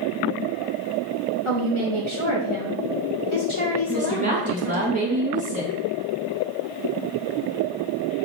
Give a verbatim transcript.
Oh, you may make sure of him. His charity's Mister Matthews' lab may be used.